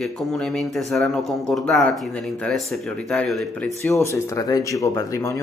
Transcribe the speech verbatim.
che comunemente saranno concordati nell'interesse prioritario del prezioso e strategico patrimonio